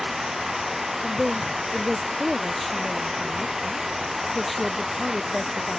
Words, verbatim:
Também eles relacionam a marca fechou de Paris Festival.